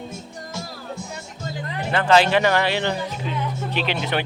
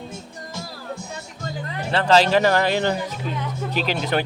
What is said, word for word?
Nang kain ka na nga, ayun, chicken gusto mo.